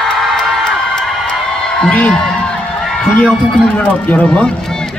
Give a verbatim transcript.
우리 군이형 테크닉 여러분,